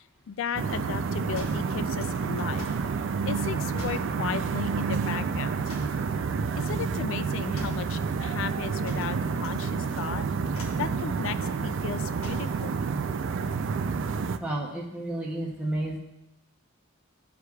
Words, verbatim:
That adaptability keeps us alive. Instincts work quietly in the background. Isn't it amazing how much happens without conscious thought? That complexity feels beautiful. Well, it really is amazing.